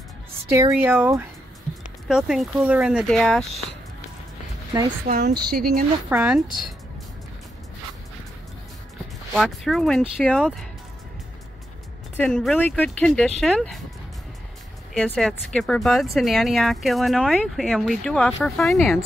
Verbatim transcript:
stereo, built-in cooler in the dash, nice lounge seating in the front, walk-through windshield. It's in really good condition. It's at Skipper Bud's in Antioch, Illinois, and we do offer finance.